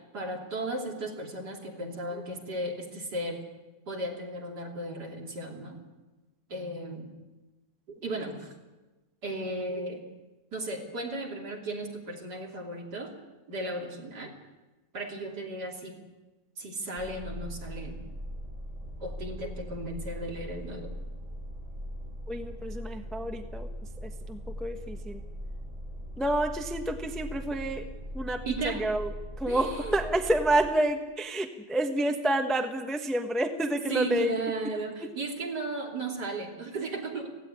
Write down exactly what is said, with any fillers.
para todas estas personas que pensaban que este, este ser podía tener un arco de redención, ¿no? Eh, y bueno, eh, no sé, cuéntame primero quién es tu personaje favorito de la original, para que yo te diga si, si salen o no salen, o te intente convencer de leer el nuevo. Uy, mi personaje favorito es, es un poco difícil. No, yo siento que siempre fue una pizza girl, como ese man de- es mi estándar desde siempre, desde que lo Sí, leí. claro. Y es que no, no sale. O sea, como